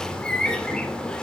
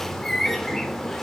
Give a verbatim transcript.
(no speech)